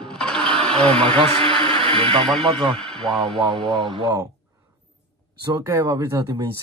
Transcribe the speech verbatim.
Oh my gosh, chúng ta bắn mất rồi. Wow, wow, wow, wow. Rồi ok, và bây giờ thì mình